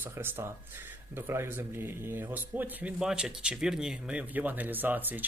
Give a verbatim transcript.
Христа до краю землі. І Господь, Він бачить, чи вірні ми в євангелізації,